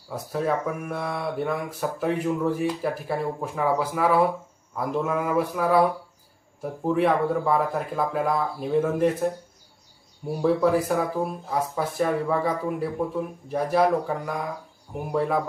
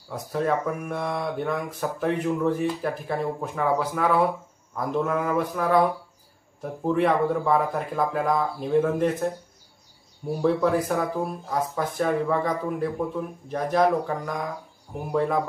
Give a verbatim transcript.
स्थळी आपण दिनांक सत्तावीस जून रोजी त्या ठिकाणी उपोषणाला बसणार आहोत, आंदोलनाला बसणार आहोत. तत्पूर्वी अगोदर बारा तारखेला आपल्याला निवेदन द्यायचं आहे. मुंबई परिसरातून, आसपासच्या विभागातून, डेपोतून ज्या ज्या लोकांना मुंबईला